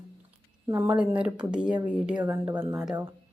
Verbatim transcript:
നമ്മൾ ഇന്നൊരു പുതിയ വീഡിയോ കണ്ടു വന്നാലോ?